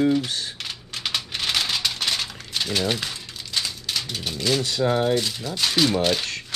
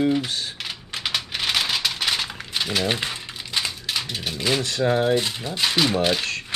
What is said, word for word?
grooves, you know, on the inside, not too much.